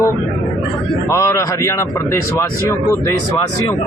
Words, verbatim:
और हरियाणा प्रदेशवासियों को, देशवासियों को